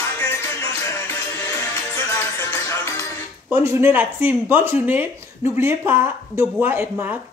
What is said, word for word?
Bonne journée la team, bonne journée. N'oubliez pas de boire et marque.